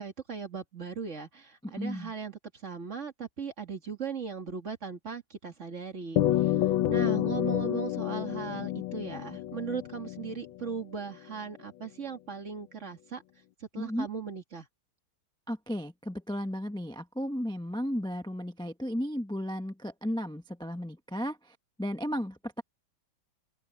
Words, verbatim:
Nah, itu kayak bab baru ya. Ada Mhm. hal yang tetap sama, tapi ada juga nih yang berubah tanpa kita sadari. Nah, ngomong-ngomong soal hal itu ya, menurut kamu sendiri perubahan apa sih yang paling kerasa setelah Mhm. kamu menikah? Oke, kebetulan banget nih, aku memang baru menikah itu ini bulan keenam setelah menikah, dan emang perta